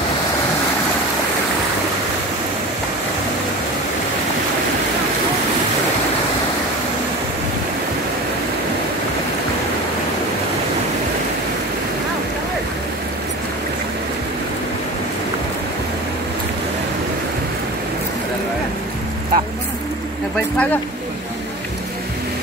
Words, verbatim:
Baik, baik.